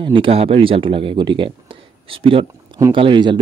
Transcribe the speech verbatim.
নিকাহাবে ৰিজাল্টটো লাগে গতিকে স্পিডত সোনকালে ৰিজাল্ট